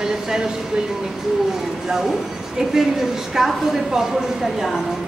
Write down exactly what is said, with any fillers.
L'Eleftheros in cui la U, e per il riscatto del popolo italiano.